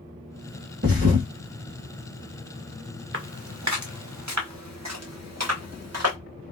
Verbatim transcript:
(no speech)